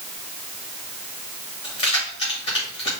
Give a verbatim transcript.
(no speech)